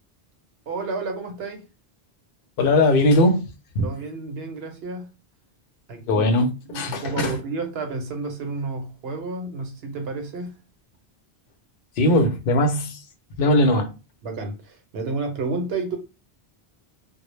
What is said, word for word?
Hola, hola, ¿cómo estáis? Hola, hola, ¿bien y tú? Todo bien, bien, gracias. Qué Aquí bueno. un poco aburrido, estaba pensando hacer unos juegos, no sé si te parece. Sí, pues, de más, démosle nomás. Bacán. Me tengo unas preguntas y tú.